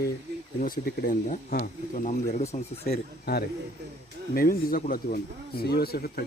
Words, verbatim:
university ಕಡೆಯಿಂದ ಅಥವಾ ನಮ್ದು ಎರಡು ಸಂಸ್ಥೆ ಸೇರಿ ಹಾಂ ರೀ ಮೇವಿನ ಬೀಜ ಕೊಡತ್ತೀವಿ ಒಂದು ಸಿ ಯು ಎಸ್ ಎಫ್